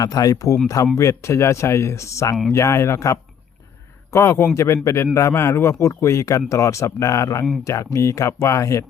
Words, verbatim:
ไทยภูมิธรรมเวชยชัยสั่งย้ายแล้วครับก็คงจะเป็นประเด็นดราม่าหรือว่าพูดคุยกันตลอดสัปดาห์หลังจากนี้ครับว่าเหตุ